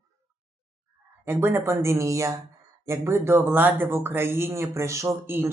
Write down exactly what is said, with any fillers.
Якби не пандемія, якби до влади в Україні прийшов інший